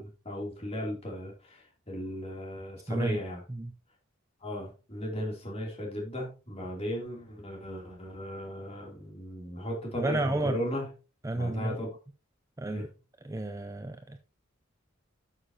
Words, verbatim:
او في اللي هي الط- الصينيه صينية. يعني. اه ندهن الصينيه شويه زبده، بعدين آه نحط طب طبقه أنا يا عمر، مكرونه. أنا بعدها ال... طبقه ال... ايه. آه،